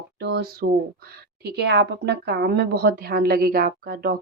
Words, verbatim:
Doctors हो, ठीक है? आप अपना काम में बहुत ध्यान लगेगा आपका, डॉक